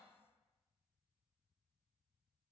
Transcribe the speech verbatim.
(no speech)